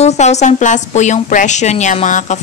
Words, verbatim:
two thousand plus po yung presyo niya mga ka